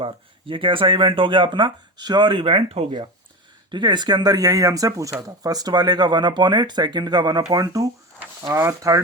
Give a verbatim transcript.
बार। ये कैसा इवेंट हो गया अपना? श्योर इवेंट हो गया। ठीक है, इसके अंदर यही हमसे पूछा था। फर्स्ट वाले का वन अपॉन एट, सेकेंड का वन अपॉन टू, थर्ड